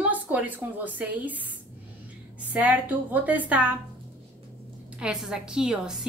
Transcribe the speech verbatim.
umas cores com vocês, certo? Vou testar essas aqui, ó,